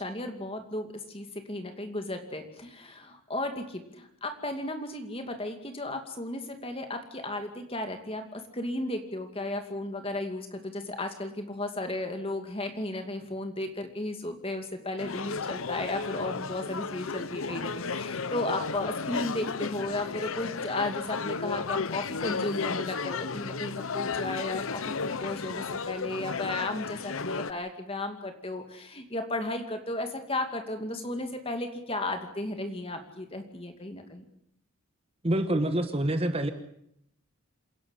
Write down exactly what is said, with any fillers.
परेशानी है और बहुत लोग इस चीज़ से कहीं न कहीं गुज़रते हैं। और देखिए, आप पहले ना मुझे ये बताइए कि जो आप सोने से पहले आपकी आदतें क्या रहती हैं? आप स्क्रीन देखते हो क्या या फ़ोन वग़ैरह यूज़ करते हो? जैसे आजकल के बहुत सारे लोग हैं कहीं न कहीं फ़ोन देख कर के ही सोते हैं, उससे पहले रील्स चलता है या फिर और भी बहुत सारी चीज़ें चलती हैं कहीं न कहीं। तो आप स्क्रीन देखते हो या फिर कोई अ, जैसा आपने कहा कि आप कॉफ़ी कंज़्यूम करने लगते हो, कहीं न कहीं सब कुछ चाय या कॉफ़ी पीते हो सोने से पहले या व्यायाम जैसे आपने बताया कि व्यायाम करते हो या पढ़ाई करते हो, ऐसा क्या करते हो? मतलब सोने से पहले की क्या आदतें रही हैं आपकी रहती हैं कहीं न कहीं? बिल्कुल, मतलब सोने से पहले